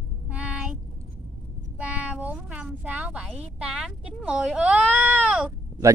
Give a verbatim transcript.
hai, ba, bốn, năm, sáu, bảy, tám, chín, mười. Ơ